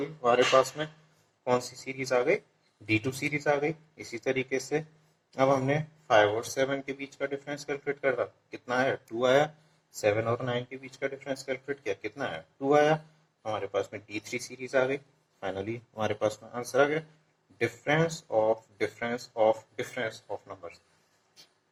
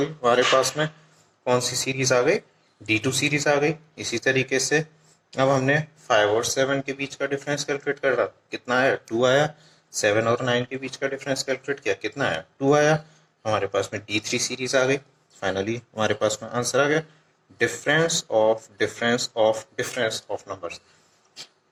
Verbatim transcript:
हमारे पास में कौन सी सीरीज़ आ गई, डी टू सीरीज़ आ गई। इसी तरीके से अब हमने फाइव और सेवन के बीच का डिफरेंस कैलकुलेट कर रहा, कितना आया, टू आया। सेवन और नाइन के बीच का डिफरेंस कैलकुलेट किया, कितना आया, टू आया। हमारे पास में डी थ्री सीरीज़ आ गई। फाइनली हमारे पास में आंसर आ गया, difference of difference of difference of numbers.